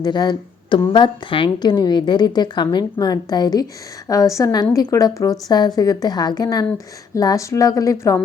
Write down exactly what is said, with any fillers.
ಇದರ ತುಂಬ thank you. ನೀವು ಇದೇ ರೀತಿ ಕಮೆಂಟ್ ಮಾಡ್ತಾಯಿರಿ, ಸೊ ನನಗೆ ಕೂಡ ಪ್ರೋತ್ಸಾಹ ಸಿಗುತ್ತೆ. ಹಾಗೆ ನಾನು ಲಾಸ್ಟ್ ವ್ಲಾಗಲ್ಲಿ ಪ್ರಾಮಿಸ್